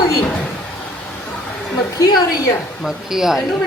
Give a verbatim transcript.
ਮੱਖੀ ਆ ਰਹੀ ਆ ਮੱਖੀ ਆ ਰਹੀ